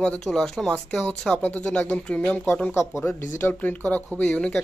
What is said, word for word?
মাঝে চলে আসলাম। আজকে হচ্ছে আপনাদের জন্য একদম প্রিমিয়াম কটন কাপড়ের ডিজিটাল প্রিন্ট করা খুবই ইউনিক